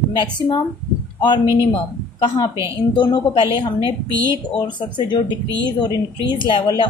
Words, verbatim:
maximum और minimum कहाँ पे हैं, इन दोनों को पहले हमने पीक और सबसे जो डिक्रीज और इंक्रीज लेवल है